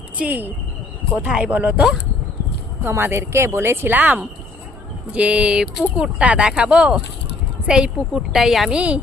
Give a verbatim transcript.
জি কোথায় বলো তো? তোমাদেরকে বলেছিলাম যে পুকুরটা দেখাবো, সেই পুকুরটাই আমি